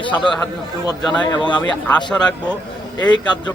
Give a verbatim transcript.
সাদর হাত জানাই এবং আমি আশা রাখবো এই কার্য